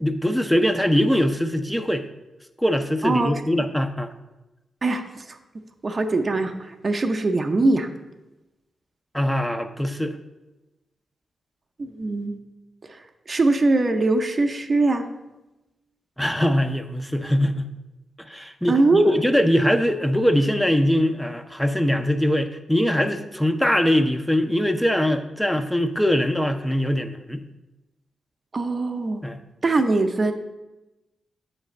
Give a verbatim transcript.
你不是随便猜，你一共有十次机会，过了十次你就输了。啊啊！哎呀，我好紧张呀！呃，是不是梁毅呀？啊，不是。嗯，是不是刘诗诗呀？啊，也不是。你你，我觉得你还是，不过你现在已经呃还剩两次机会，你应该还是从大类里分，因为这样这样分个人的话可能有点难。哦，哎，大类分。